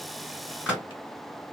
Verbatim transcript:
(no speech)